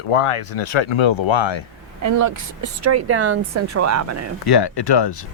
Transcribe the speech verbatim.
Y's, and it's right in the middle of the Y. And looks straight down Central Avenue. Yeah, it does.